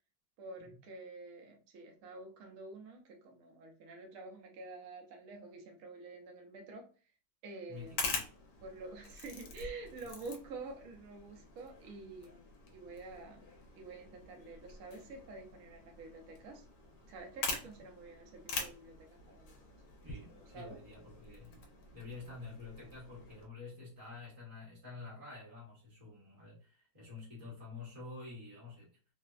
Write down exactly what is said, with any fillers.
porque sí, estaba buscando uno que como al final el trabajo me queda tan lejos y siempre voy leyendo en el metro, eh, Mítico. pues lo, sí, lo busco, lo busco y, y voy a, y voy a intentar leerlo. ¿Sabes si está disponible en las bibliotecas? ¿Sabes que aquí funciona muy bien el servicio de bibliotecas para libros? Sí, ¿Lo sí, sabes? debería, porque debería estar en las bibliotecas porque el hombre este está, está en la, está en la R A E, vamos, es un, es un escritor famoso y vamos,